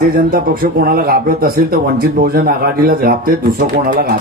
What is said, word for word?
भारतीय जनता पक्ष कोणाला घाबरत असेल तर वंचित बहुजन आघाडीलाच घाबते, दुसरं कोणाला घाबरत